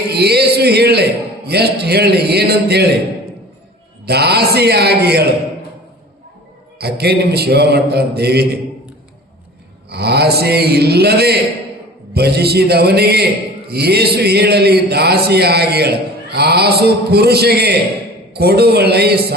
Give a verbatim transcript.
ಏಸು ಹೇಳಿ ಎಷ್ಟು ಹೇಳಿ ಏನಂತ ಹೇಳಿ ದಾಸಿಯಾಗಿ ಹೇಳು, ಆಕೆ ನಿಮ್ಮ ಸೇವೆ ಮಾಡ್ತಾಳ ದೇವಿ. ಆಸೆ ಇಲ್ಲದೆ ಭಜಿಸಿದವನಿಗೆ ಏಸು ಹೇಳಲಿ ದಾಸಿಯಾಗಿ ಹೇಳ, ಆಸು ಪುರುಷಗೆ ಕೊಡುವಳೈ